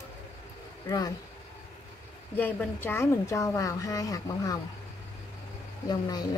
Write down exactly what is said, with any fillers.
Rồi dây bên trái mình cho vào hai hạt màu hồng, dòng này